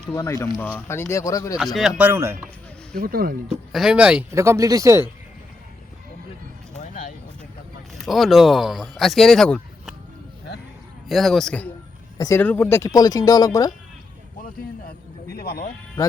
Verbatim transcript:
তো বানাইতাম বা পানি দিয়ে করে করে দিলাম আজকে একবারও নাই দেখো তো নানি আচ্ছা ভাই এটা কমপ্লিট হইছে কমপ্লিট হয় নাই অর্ধেক কাজ বাকি ও নো আজকে এনে থাকুন হ্যাঁ এনে থাকুন আজকে আচ্ছা এটার উপর দেখি পলিথিন দেওয়া লাগবে না পলিথিন দিলে ভালো হয়